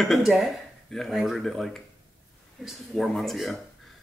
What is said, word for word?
You did? Yeah, like, I ordered it like four months ago.